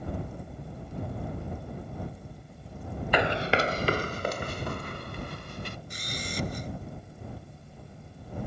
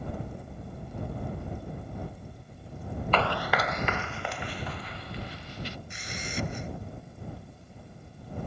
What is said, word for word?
(no speech)